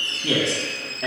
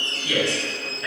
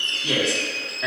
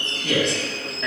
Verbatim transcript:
Yes.